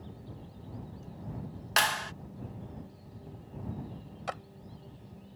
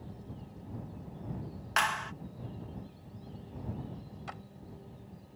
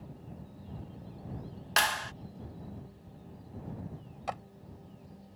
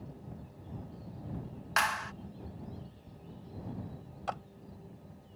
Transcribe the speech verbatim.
(no speech)